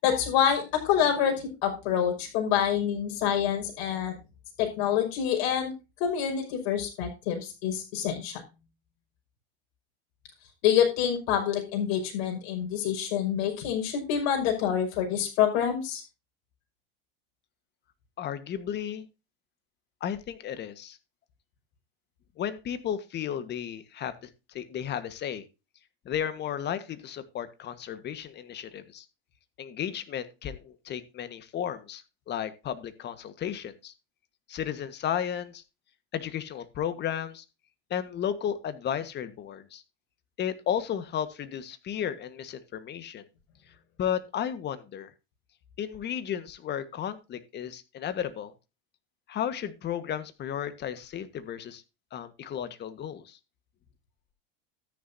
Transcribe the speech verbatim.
That's why a collaborative approach combining science and technology and community perspectives is essential. Do you think public engagement in decision making should be mandatory for these programs? Arguably, I think it is. When people feel they have the, they have a say, they are more likely to support conservation initiatives. Engagement can take many forms, like public consultations, citizen science, educational programs, and local advisory boards. It also helps reduce fear and misinformation. But I wonder, in regions where conflict is inevitable, how should programs prioritize safety versus um, ecological goals?